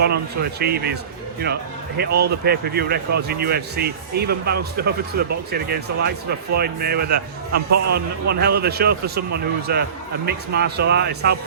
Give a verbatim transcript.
gone on to achieve is, you know, hit all the pay-per-view records in U F C, even bounced over to the boxing against the likes of a Floyd Mayweather, and put on one hell of a show for someone who's a, a mixed martial artist. How